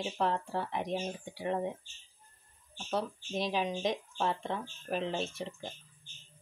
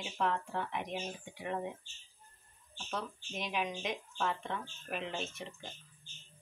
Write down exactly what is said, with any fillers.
ഒരു പാത്രം അരിയാണ് എടുത്തിട്ടുള്ളത്. അപ്പം ഇതിന് രണ്ട് പാത്രം വെള്ളം ഒഴിച്ചെടുക്കുക.